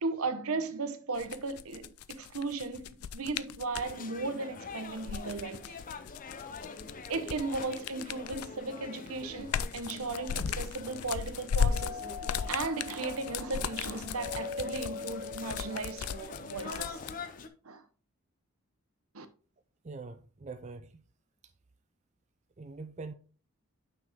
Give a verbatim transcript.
To address this political e- exclusion, we require more than expanding legal rights. It involves improving civic education, ensuring accessible political process, and creating institutions that actively include marginalized voices. Yeah, definitely. Independent.